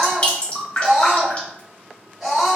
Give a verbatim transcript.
(no speech)